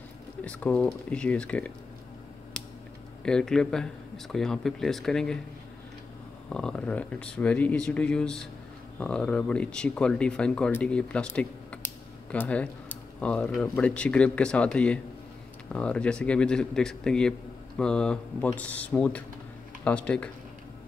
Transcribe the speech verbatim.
इसको ये इसके एयर क्लिप है, इसको यहाँ पे प्लेस करेंगे और it's very easy to use और बड़ी अच्छी क्वालिटी, फाइन क्वालिटी की ये प्लास्टिक का है और बड़ी अच्छी ग्रिप के साथ है ये। और जैसे कि अभी देख सकते हैं कि ये बहुत स्मूथ प्लास्टिक